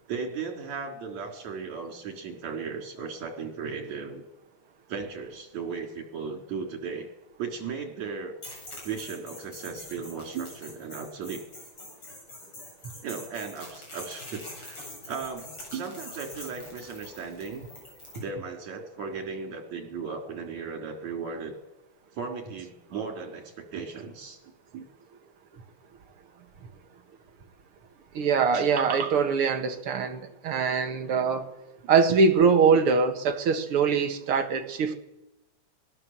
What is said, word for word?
They didn't have the luxury of switching careers or starting creative ventures the way people do today, which made their vision of success feel more structured and obsolete. You know, and abs- abs- um, sometimes I feel like misunderstanding their mindset, forgetting that they grew up in an era that rewarded formative more than expectations. Yeah, yeah, I totally understand. And uh, as we grow older, success slowly started shifting